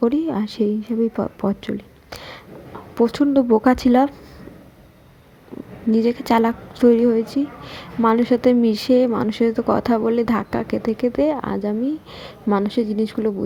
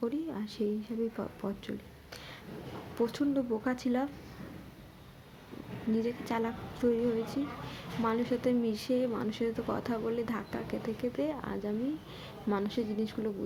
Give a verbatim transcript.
করি আর সেই হিসাবেই পথ চলি। প্রচণ্ড বোকা ছিলাম, নিজেকে চালাক তৈরি হয়েছি, মানুষের সাথে মিশে মানুষের সাথে কথা বলে ধাক্কা খেতে খেতে আজ আমি মানুষের জিনিসগুলো